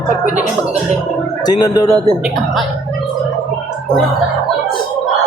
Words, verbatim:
Pag pwede niya magaganda. Tingnan daw natin.